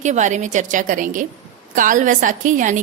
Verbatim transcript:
के बारे में चर्चा करेंगे। काल वैसाखी यानी